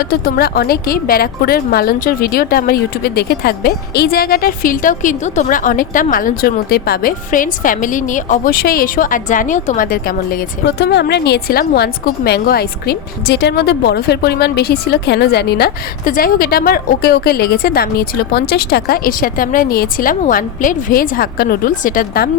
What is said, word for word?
তো তোমরা অনেকেই ব্যারাকপুরের মালঞ্চর ভিডিওটা আমার ইউটিউবে দেখে থাকবে। এই জায়গাটার ফিলটাও কিন্তু তোমরা অনেকটা মালঞ্চর মতোই পাবে। ফ্রেন্ডস ফ্যামিলি নিয়ে অবশ্যই এসো আর জানিও তোমাদের কেমন লেগেছে। প্রথমে আমরা নিয়েছিলাম ওয়ান স্কুপ ম্যাঙ্গো আইসক্রিম, যেটার মধ্যে বরফের পরিমাণ বেশি ছিল কেন জানি না। তো যাই হোক, এটা আমার ওকে ওকে লেগেছে। দাম নিয়েছিল পঞ্চাশ টাকা। এর সাথে আমরা নিয়েছিলাম one plate veg hakka noodles, যেটার দাম